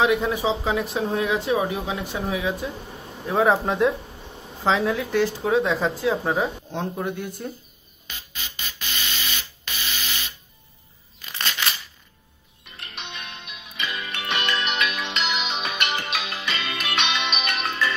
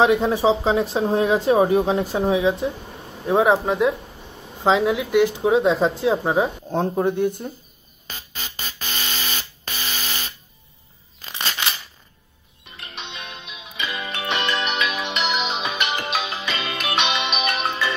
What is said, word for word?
আর এখানে সব কানেকশন হয়ে গেছে, অডিও কানেকশন হয়ে গেছে। এবার আপনাদের ফাইনালি টেস্ট করে দেখাচ্ছি। আপনারা অন করে দিয়েছি,